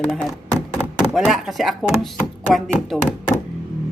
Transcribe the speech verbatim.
lahat. Wala kasi akong kwan dito.